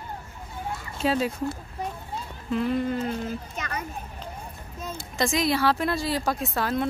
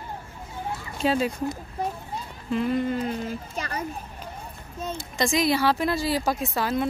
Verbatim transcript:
क्या देखूं? हम्म तसे यहाँ पे ना जो ये पाकिस्तान